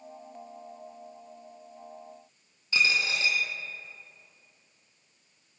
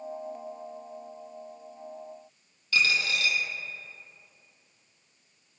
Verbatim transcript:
(no speech)